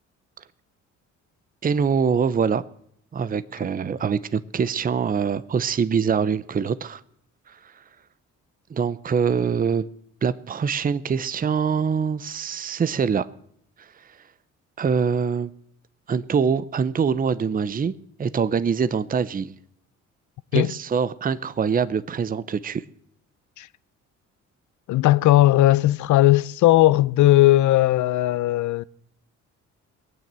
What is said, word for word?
Et nous revoilà avec, euh, avec nos questions euh, aussi bizarres l'une que l'autre. Donc, euh, la prochaine question, c'est celle-là. Euh, un tour- un tournoi de magie est organisé dans ta ville. Quel Ok. sort incroyable présentes-tu? D'accord, euh, ce sera le sort de, euh,